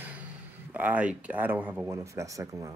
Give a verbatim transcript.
I I don't have a winner for that second round.